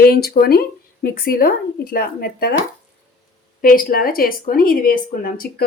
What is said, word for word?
వేయించుకొని మిక్సీలో ఇట్లా మెత్తగా పేస్ట్ లాగా చేసుకొని ఇది వేసుకుందాం. చిక్క